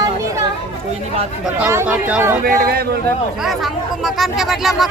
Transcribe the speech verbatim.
कोई नहीं बात बताओ बताओ क्या हुआ? बैठ गए बोल रहे हमको मकान के बदला